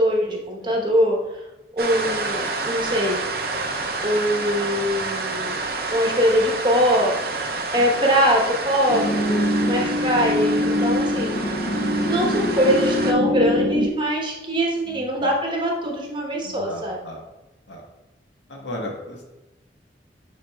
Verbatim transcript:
de computador, um, não sei, um, uma aspirador de pó, é, prato, copo, como é que faz? Então, assim, não são coisas tão grandes, mas que, assim, não dá pra levar tudo de uma vez só, Tá, sabe? tá, tá. Agora,